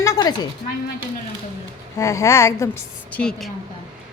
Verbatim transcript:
রান্না করেছে হ্যাঁ হ্যাঁ একদম ঠিক।